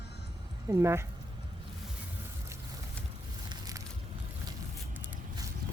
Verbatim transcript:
เห็นไหม